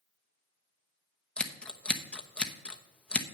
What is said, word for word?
(no speech)